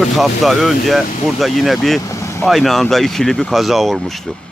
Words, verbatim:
dört hafta önce burada yine bir aynı anda ikili bir kaza olmuştu.